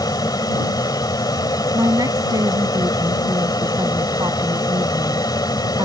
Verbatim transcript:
My next day's engagement being for seven o'clock in the evening, I